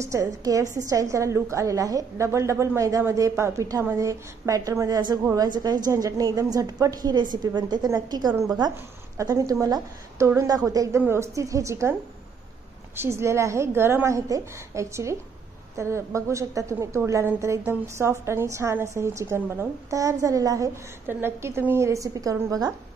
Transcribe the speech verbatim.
KFC style त्याला look आलेला आहे। डबल डबल मैद्यामध्ये पिठामध्ये बॅटरमध्ये असं घोळवायचं काही झंझट नाही, एकदम झटपट ही रेसिपी बनते, तर नक्की करून बघा। आता मी तुम्हाला तोडून दाखवते, एकदम व्यवस्थित हे चिकन शिजलेलं आहे, गरम आहे ते ॲक्च्युली, तर बघू शकता तुम्ही तोडल्यानंतर एकदम सॉफ्ट आणि छान असं हे चिकन बनवून तयार झालेलं आहे। तर नक्की तुम्ही ही रेसिपी करून बघा।